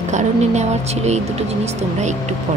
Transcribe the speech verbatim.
কারণে নেওয়ার ছিল এই দুটো জিনিস তোমরা একটু পরে